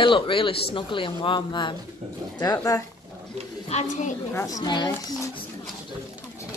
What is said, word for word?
They look really snuggly and warm, them, don't they? I take this. That's nice.